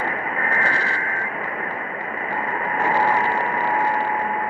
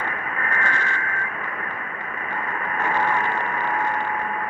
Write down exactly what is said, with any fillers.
(no speech)